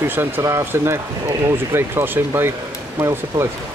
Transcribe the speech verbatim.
Two centre halves in there, always a great cross in by Miles Hippolyte.